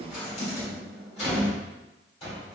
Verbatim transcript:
(no speech)